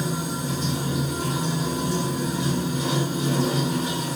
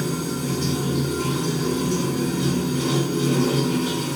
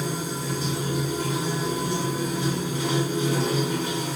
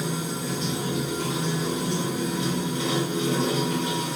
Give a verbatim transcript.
(no speech)